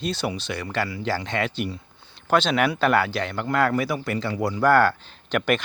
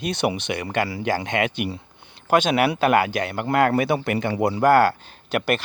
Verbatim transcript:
ที่ส่งเสริมกันอย่างแท้จริงเพราะฉะนั้นตลาดใหญ่มากๆไม่ต้องเป็นกังวลว่าจะไป